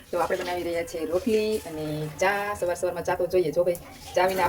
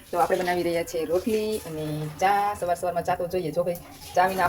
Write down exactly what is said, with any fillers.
તો આપણે બનાવી રહ્યા છીએ રોટલી અને ચા. સવાર સવારમાં ચા તો જોઈએ જો ભાઈ, ચા વિના